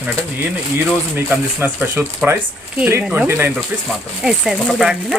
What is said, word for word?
నేను ఈ రోజు మీకు అందిస్తున్న special price three twenty nine rupees మాత్రమే. ఒక ప్యాక్